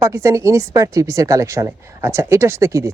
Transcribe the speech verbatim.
Pakistani inspired three পিসের কালেকশনে। আচ্ছা, এটার সাথে কি দিচ্ছে?